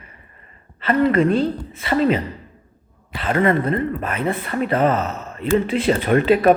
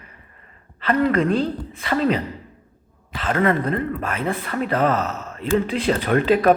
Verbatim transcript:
한 근이 삼이면 다른 한 근은 마이너스 삼이다. 이런 뜻이야. 절대값